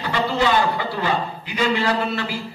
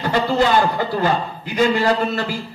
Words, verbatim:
ফতোয়া আর ফতোয়া। ঈদে মিলাদুন নবী